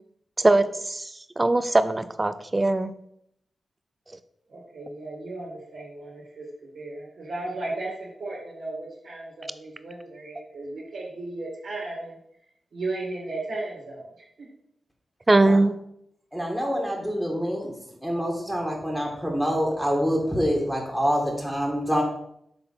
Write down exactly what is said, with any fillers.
So it's almost seven o'clock here. Okay, yeah, you're on the same one as Sister Vera. Because I was like, that's important to know which time zone these rooms are in, because we can't give you a time and you ain't in that time zone. Um, and I know when I do the links, and most of the time, like when I promote, I would put like all the time zone